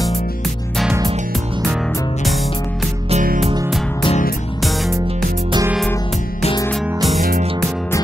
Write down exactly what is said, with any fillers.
(no speech)